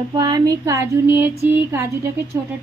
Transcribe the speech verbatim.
তারপর আমি কাজু নিয়েছি, কাজুটাকে ছোট